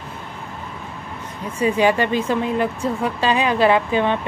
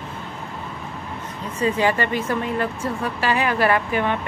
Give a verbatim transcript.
इससे ज़्यादा भी समय लग सकता है। अगर आपके वहाँ